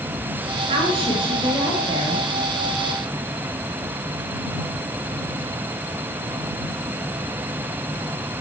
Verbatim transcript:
How should she get out there?